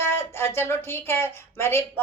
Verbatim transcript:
चलो ठीक है, मैंने